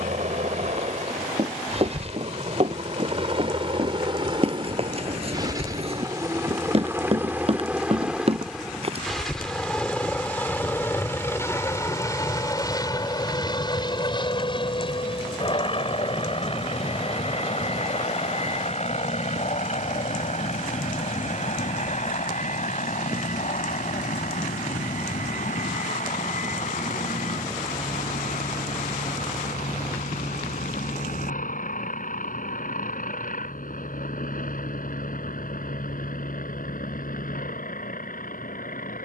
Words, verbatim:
(no speech)